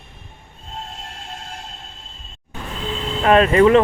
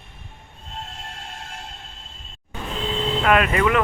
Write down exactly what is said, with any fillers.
আর এগুলো